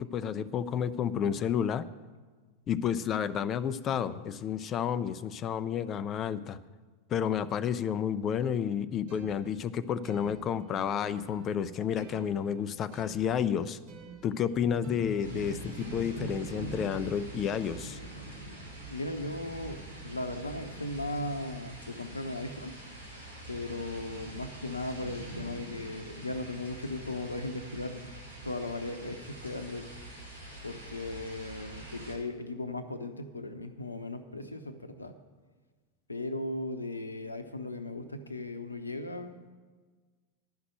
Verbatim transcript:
que pues hace poco me compré un celular y pues la verdad me ha gustado. Es un Xiaomi, es un Xiaomi de gama alta, pero me ha parecido muy bueno y, y pues me han dicho que por qué no me compraba iPhone, pero es que mira que a mí no me gusta casi iOS. ¿Tú qué opinas de, de este tipo de diferencia entre Android y iOS? Yo, la verdad no estoy nada de comprar un iPhone, pero más que nada para el tema de realmente cómo va a iniciar toda la variedad de precios, porque, porque hay equipos más potentes por el mismo o menos precio, eso es verdad. Pero de iPhone lo que me gusta es que uno llega